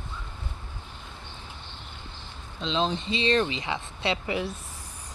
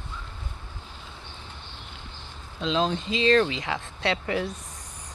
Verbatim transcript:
Along here we have peppers.